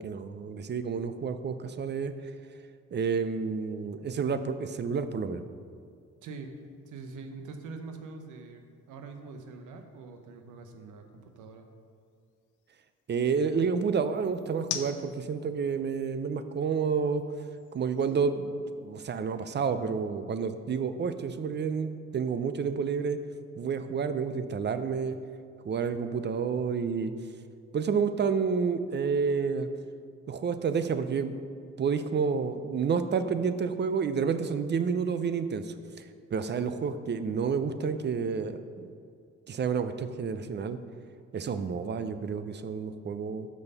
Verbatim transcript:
que no, decidí como no jugar juegos casuales, eh, el celular por, el celular por lo menos. Sí, sí, sí, sí. Entonces, ¿tú eres más juegos de ahora mismo de celular o también juegas en la computadora? Eh, el, el computador me gusta más jugar porque siento que me, me es más cómodo, como que cuando, o sea, no ha pasado, pero cuando digo, oh, estoy súper bien, tengo mucho tiempo libre, voy a jugar, me gusta instalarme, jugar en el computador y por eso me gustan eh, los juegos de estrategia, porque podéis como no estar pendiente del juego y de repente son diez minutos bien intensos. Pero, ¿sabes? Los juegos que no me gustan, que quizás es una cuestión generacional, esos MOBA, yo creo que son los juegos